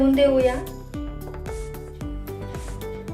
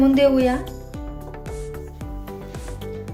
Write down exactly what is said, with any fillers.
देऊया.